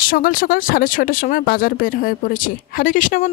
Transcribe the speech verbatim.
সকাল সকাল সাড়ে ছয়টার সময় বাজার বের হয়ে পড়েছি। হরে কৃষ্ণ বন্ধু।